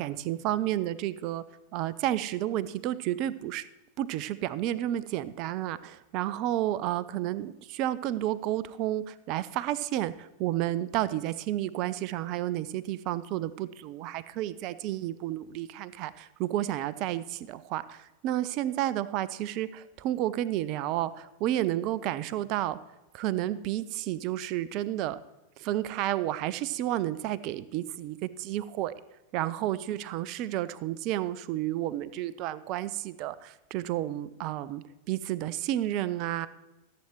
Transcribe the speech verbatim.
感情方面的这个呃暂时的问题，都绝对不是不只是表面这么简单啦。然后呃，可能需要更多沟通来发现我们到底在亲密关系上还有哪些地方做的不足，还可以再进一步努力看看，如果想要在一起的话。那现在的话，其实通过跟你聊哦，我也能够感受到，可能比起就是真的分开，我还是希望能再给彼此一个机会，然后去尝试着重建属于我们这段关系的这种嗯彼此的信任啊，